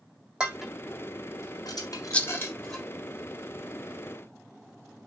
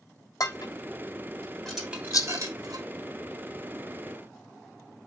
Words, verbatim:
(no speech)